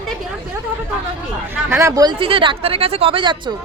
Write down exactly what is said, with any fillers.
না না বলছি যে ডাক্তারের কাছে কবে যাচ্ছ?